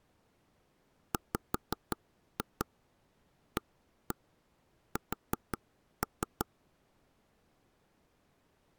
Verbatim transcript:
(no speech)